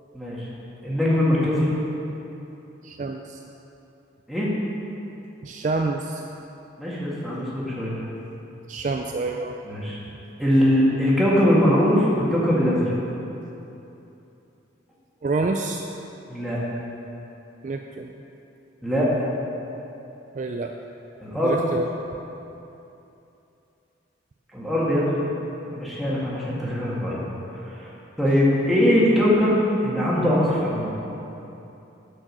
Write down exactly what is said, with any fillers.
ماشي. النجم المركزي. الشمس. ايه؟ الشمس. ماشي لسه عايز اسلوب شويه. الشمس ايوه. ماشي. ال... الكوكب المعروف بالكوكب الازرق. اورانوس. لا. نبتون. لا. اي لا. الارض. الارض يا ابني مش هنا عشان تخيل الارض. طيب ايه الكوكب اللي عنده عاصفه؟